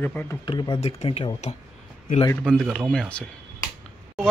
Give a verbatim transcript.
के पास डॉक्टर के पास देखते हैं क्या होता है। ये लाइट बंद कर रहा हूँ मैं यहाँ से।